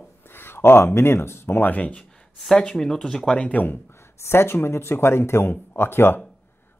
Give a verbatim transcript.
Ó, meninos, vamos lá, gente. sete minutos e quarenta e um. sete minutos e quarenta e um. Aqui, ó.